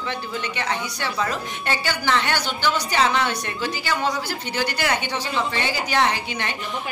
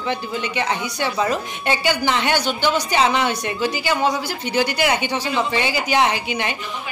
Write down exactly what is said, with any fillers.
দিবলৈকে আহিছে বাৰু একে নাহে যুদ্ধবস্তি আনা হৈছে গতিকে মই ভাবিছো ভিডিঅ'টিতে ৰাখি থওকচোন বাপেৰে কেতিয়া আহে কি নাই